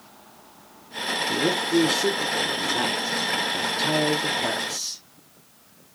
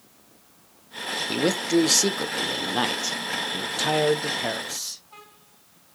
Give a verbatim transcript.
With the secret hat of Tag Harris.